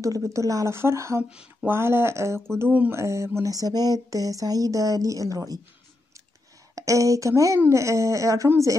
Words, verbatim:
اللي بتدل على فرحة وعلى قدوم مناسبات سعيدة للرائي. كمان الرمز